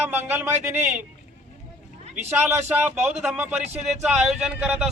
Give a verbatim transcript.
मंगलमय दिनी विशाल अशा बौद्ध धम्म परिषदेचं आयोजन करत